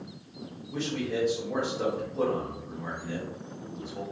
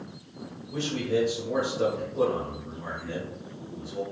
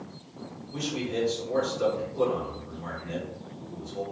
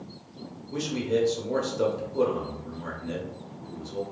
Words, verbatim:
Wish we had some more stuff to put on them, remarked Ned, who was holding